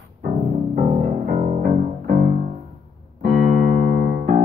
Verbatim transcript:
(no speech)